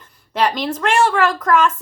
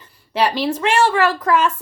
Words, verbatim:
That means railroad crossing.